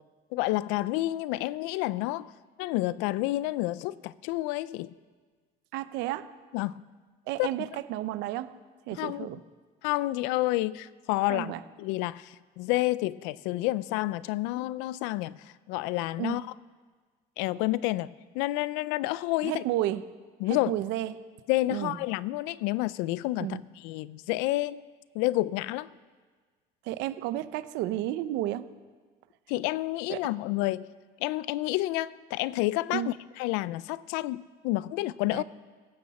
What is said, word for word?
Gọi là cà ri nhưng mà em nghĩ là nó nó nửa cà ri nó nửa sốt cà chua ấy chị. À thế á? Vâng. Ê, em biết cách nấu món đấy không? Để chị thử. Không, không chị ơi, khó Không lắm. ạ. Vì là dê thì phải xử lý làm sao mà cho nó nó sao nhỉ? Gọi là Ừ. nó em quên mất tên rồi. Nó nó nó, nó đỡ hôi ấy. Hết mùi. Đúng Hết rồi. mùi dê. Dê nó Ừ. hôi lắm luôn ấy, nếu mà xử lý không cẩn Ừ. thận thì dễ dễ gục ngã lắm. Thế em có biết cách xử lý mùi không? Thì em nghĩ là mọi người em em nghĩ thôi nhá, tại em thấy các bác Ừ. nhà em hay làm là sát chanh nhưng mà không biết là có đỡ.